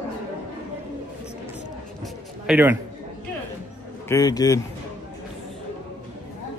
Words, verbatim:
How you doing? Good. Good, good.